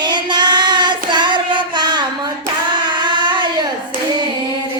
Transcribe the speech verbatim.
એના સર્વ કામ થાય છે.